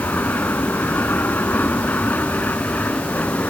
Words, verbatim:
(no speech)